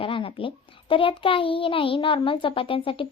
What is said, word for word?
रानातले. तर यात काहीही नाही, नॉर्मल चपात्यांसाठी